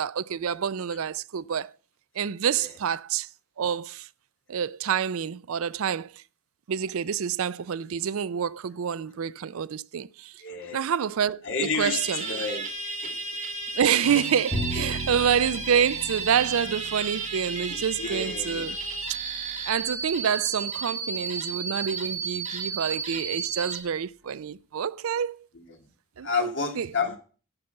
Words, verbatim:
uh, okay, we are both no longer in school, but in this part of uh, timing or the time, basically, this is time for holidays. Even work could go on break and all this thing. Yeah. Now, I have a, fir- I a really wish question. to join. But it's going to, that's just the funny thing. It's just going Yeah. to, and to think that some companies would not even give you holiday, it's just very funny. Okay. Yeah. I've worked. The- I've